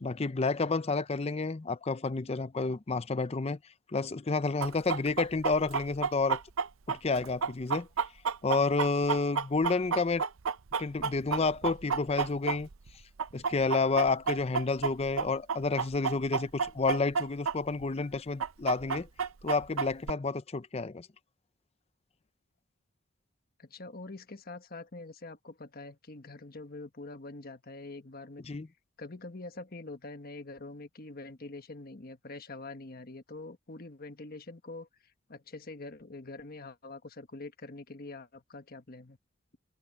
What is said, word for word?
बाकी ब्लैक अपन सारा कर लेंगे। आपका फर्नीचर, आपका मास्टर बेडरूम है, प्लस उसके साथ हल्का हल्का सा ग्रे का टिंट और रख लेंगे सर, तो और अच्छा- उठ के आएगा आपकी चीज़ें। और गोल्डन का मैं टिंट दे दूंगा आपको, टी प्रोफाइल्स हो गई। इसके अलावा आपके जो हैंडल्स हो गए और अदर एक्सेसरीज हो गई, जैसे कुछ वॉल लाइट्स हो गई, तो उसको अपन गोल्डन टच में ला देंगे, तो वो आपके ब्लैक के साथ बहुत अच्छे उठ के आएगा सर। अच्छा, और इसके साथ साथ में जैसे आपको पता है कि घर जब पूरा बन जाता है एक बार में, जी। कभी कभी ऐसा फील होता है नए घरों में कि वेंटिलेशन नहीं है, फ्रेश हवा नहीं आ रही है। तो पूरी वेंटिलेशन को अच्छे से घर घर में हवा को सर्कुलेट करने के लिए आपका क्या प्लान है?